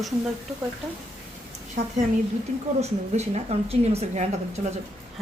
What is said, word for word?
রসুন দাও একটু কয়েকটা, সাথে আমি দুই তিন কোয়া রসুন, বেশি না, কারণ চিংড়ি মাছের ঘ্রাণটা চলে যাবে।